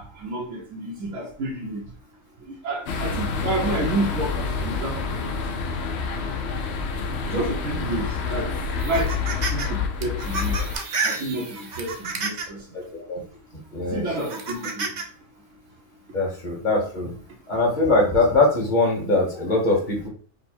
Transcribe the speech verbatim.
are not getting, you see it as privilege. I, I think probably I use work as an example. Just a privilege that life is to be fair to me. I think not to be fair to the next person like your own. Yes. See that as a privilege. That's true. That's true. And I feel like that that is one that a lot of people